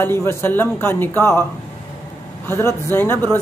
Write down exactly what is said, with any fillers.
अलैहि वसल्लम का निकाह हज़रत ज़ैनब